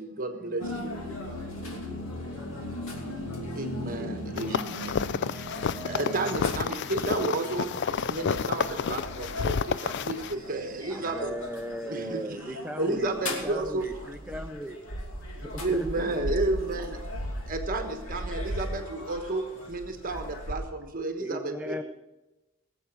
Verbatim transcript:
God bless you. Amen. Uh, that is something that will also minister on the platform. Please prepare. Elizabeth. Elizabeth also. Amen. Amen. A time is coming. Elizabeth will also minister on the platform. So Elizabeth.